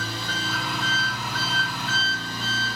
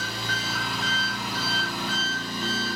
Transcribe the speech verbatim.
(no speech)